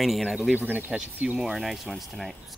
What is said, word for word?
And I believe we're going to catch a few more nice ones tonight.